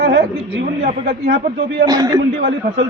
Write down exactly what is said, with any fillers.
है कि जीवन यापन करती यहाँ पर जो भी है मंडी मंडी वाली फसल